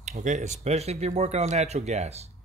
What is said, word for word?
Okay, especially if you're working on natural gas.